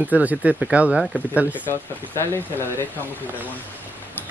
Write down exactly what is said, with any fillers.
De los siete pecados, ¿verdad? Capitales. Siete pecados capitales, y a la derecha hongos y dragones.